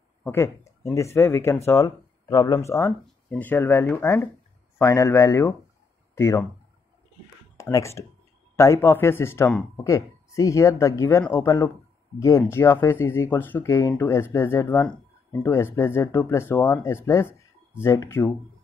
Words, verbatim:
Okay, in this way we can solve problems on initial value and final value theorem. Next, type of a system. Okay, see here the given open loop gain G of S is equals to K into S plus Z one into S plus Z two plus so on S plus Z Q.